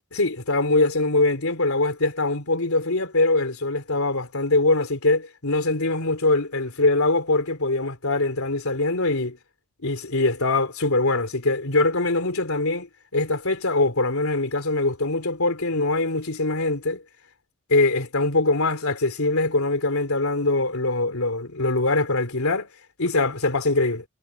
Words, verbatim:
Sí, estaba muy haciendo muy buen tiempo, el agua ya estaba un poquito fría, pero el sol estaba bastante bueno, así que no sentimos mucho el, el frío del agua porque podíamos estar entrando y saliendo y, y, y estaba súper bueno. Así que yo recomiendo mucho también esta fecha, o por lo menos en mi caso me gustó mucho porque no hay muchísima gente, eh, está un poco más accesibles económicamente hablando lo- lo- los lugares para alquilar y se, se pasa increíble.